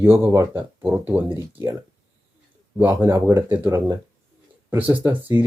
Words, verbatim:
യോഗ വാർത്ത പുറത്തു വന്നിരിക്കുകയാണ്. വാഹന അപകടത്തെ തുടർന്ന് പ്രശസ്ത സീരിയൽ